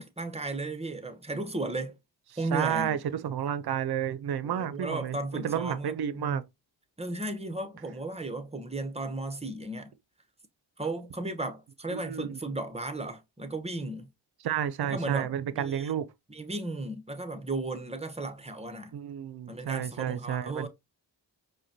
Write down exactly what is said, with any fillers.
ร่างกายเลยพี่แบบใช้ทุกส่วนเลยคงเหใช่นื่อยอ่ะใช้ทุกส่วนของร่างกายเลยเหนื่อยเออมากพี่แล้วบอกเลยแบบตอนฝึมันจะลกซ้อมครับ ดน้ำหนักได้ดีมากเออใช่พี่เพราะผมก็ว่าอยู่ว่าผมเรียนตอนม .สี่ อย่างเงี้ยเขาเขามีแบบเขาเรียกว่าฝึกฝึกเดาะบาสเหรอแล้วก็วิ่งใช่ใช่ใช่แล้วก็เหมือนแบบเป็นเป็นมีการเลี้ยงลูกมีวิ่งแล้วก็แบบโยนแล้วก็สลับแถวอะนะอืมมันเป็นใช่การซ้อมใช่ของเขาอะเออใช่มัน